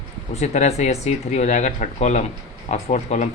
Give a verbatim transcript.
उसी तरह से ये सी थ्री हो जाएगा थर्ड कॉलम और फोर्थ कॉलम